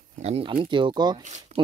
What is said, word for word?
ảnh ảnh chưa có